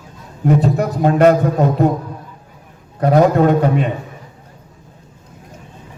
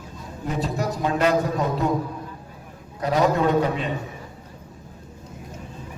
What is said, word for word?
निश्चितच मंडळाचं कौतुक करावं तेवढं कमी आहे.